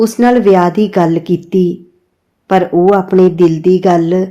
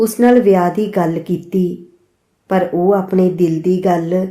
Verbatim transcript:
ਉਸ ਨਾਲ ਵਿਆਹ ਦੀ ਗੱਲ ਕੀਤੀ, ਪਰ ਉਹ ਆਪਣੇ ਦਿਲ ਦੀ ਗੱਲ